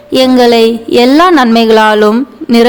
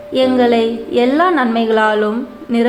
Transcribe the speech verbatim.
எங்களை எல்லா நன்மைகளாலும் நிற